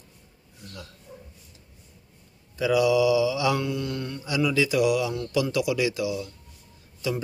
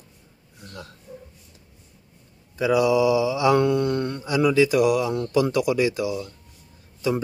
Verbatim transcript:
Pero ang ano dito, ang punto ko dito,